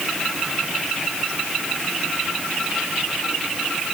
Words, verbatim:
(no speech)